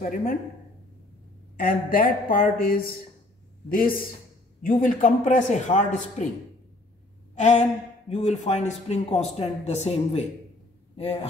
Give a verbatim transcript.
experiment, and that part is this: you will compress a hard spring and you will find spring constant the same way. A